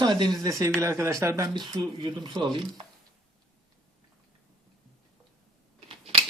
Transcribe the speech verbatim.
Müsaadenizle sevgili arkadaşlar ben bir su yudum su alayım.